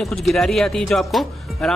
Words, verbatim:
कुछ गिरारी आती है जो आपको